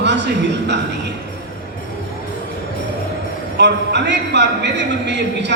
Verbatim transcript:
वहां से हिलता नहीं है। और अनेक बार मेरे मन में ये विचार